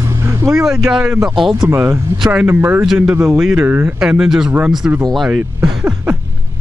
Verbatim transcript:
Look at that guy in the Altima trying to merge into the leader and then just runs through the light.